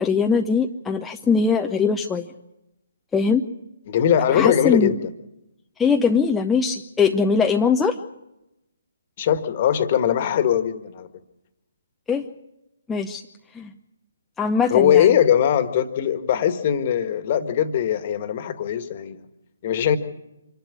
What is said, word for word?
ريانا دي أنا باحس إن هي غريبة شوية، فاهم؟ جميلة على فكرة باحس جميلة إن جدًا. هي جميلة ماشي، آآ جميلة إيه منظر؟ شكل آه، شكلها ملامحها حلوة جدًا على فكرة. إيه؟ ماشي. عامةً هو إيه يا يعني. جماعة أنتم أنتم ل باحس إن لأ بجد هي هي ملامحها كويسة هي، هي مش عشان